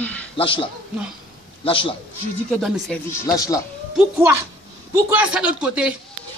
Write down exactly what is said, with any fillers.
Lâche-la. Non. Lâche-la. Je dis qu'elle doit me servir. Lâche-la. Pourquoi? Pourquoi ça de l'autre côté?